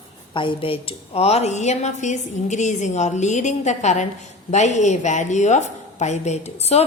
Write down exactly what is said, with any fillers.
pi by two, or E M F is increasing or leading the current by a value of pi by two. So